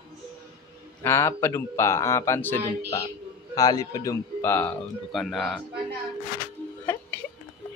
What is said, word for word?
apa dumpa? Apaan sedumpa? Hali pedumpa, bukan ah.